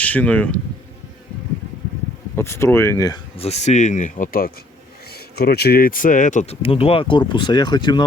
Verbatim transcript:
шиною відстроєні, засіяні, отак. Коротше, яйце, этот, ну два корпуса, я хотів на